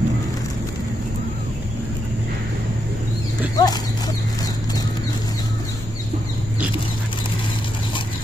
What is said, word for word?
What?